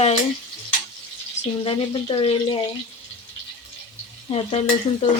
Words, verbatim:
आहे, शेंगदाणे पण तळलेले आहे. आता लसूण तळून